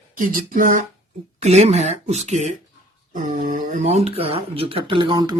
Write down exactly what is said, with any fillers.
कि जितना क्लेम है उसके अमाउंट का जो कैपिटल अकाउंट